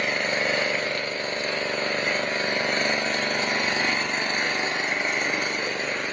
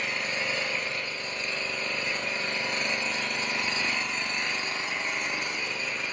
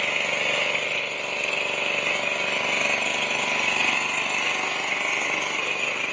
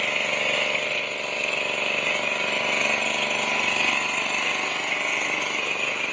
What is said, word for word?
(no speech)